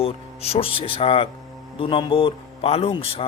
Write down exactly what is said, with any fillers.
সর্ষে শাক, দু নম্বর পালং শাক।